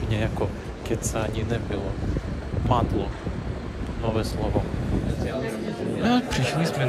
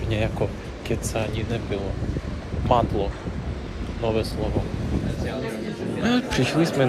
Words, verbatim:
Nejako, keď sa ani nebylo. Madlo. Nové slovo. No, prišli sme